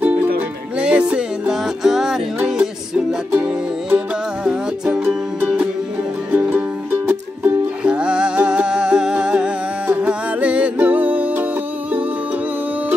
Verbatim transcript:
Blessela areo Yesula tebatan.